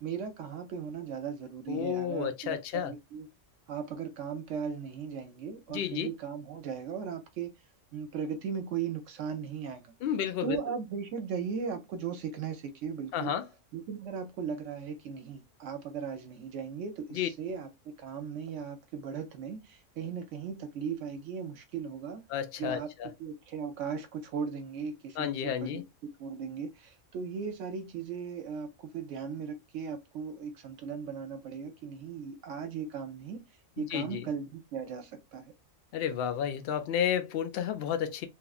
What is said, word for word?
मेरा कहाँ पे होना ज़्यादा ज़रूरी है, अगर ओह! आपको अच्छा, लगता अच्छा। है कि आप अगर काम पे आज नहीं जाएँगे और जी, फिर भी जी। काम हो जाएगा और आपके उम, प्रगति में कोई नुकसान नहीं आएगा, हुँ, बिल्कुल, तो बिल्कुल। आप बेशक जाइए, आपको जो सीखना है सीखिए हाँ, बिल्कुल। हाँ। लेकिन अगर आपको लग रहा है कि नहीं, आप अगर आज नहीं जाएँगे तो जी। इससे आपके काम में या आपकी बढ़त में कहीं न कहीं तकलीफ आएगी या मुश्किल होगा अच्छा, या आप अच्छा। किसी अच्छे अवकाश को छोड़ देंगे, किसी हाँ जी, अच्छे हाँ जी। प्रोजेक्ट को छोड़ देंगे, तो ये सारी चीज़ें अ, आपको फिर ध्यान में रख के आपको एक संतुलन बनाना पड़ेगा कि नहीं, आज ये काम नहीं, ये जी, काम जी। कल भी किया जा सकता है। अरे वाह, वाह! ये तो आपने पूर्णतः बहुत अच्छी